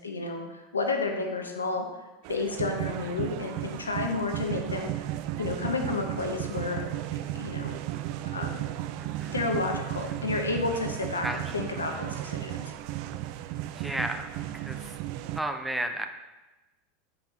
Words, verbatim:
you know, whether they're big or small, based on their need, and, and try more to make them, you know, coming from a place where, you know, um, they're logical, and you're able to sit back and think about those decisions. Yeah, because, oh man,